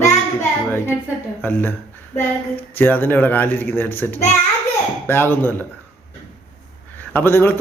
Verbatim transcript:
അല്ല, അതിനെ ഇവിടെ കാലിരിക്കുന്ന ഹെഡ്സെറ്റ്, ബാഗൊന്നുമല്ല. അപ്പൊ നിങ്ങൾ